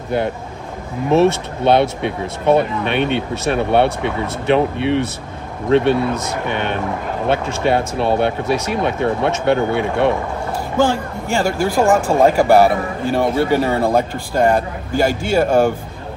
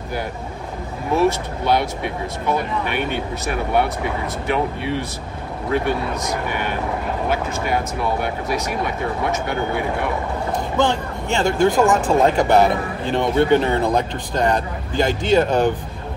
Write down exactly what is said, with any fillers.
that most loudspeakers, call it ninety percent of loudspeakers, don't use ribbons and electrostats and all that because they seem like they're a much better way to go. Well, yeah, there, there's a lot to like about them. You know, a ribbon or an electrostat. The idea of